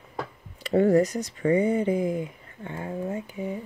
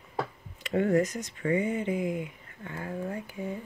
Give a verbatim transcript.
Ooh, this is pretty. I like it.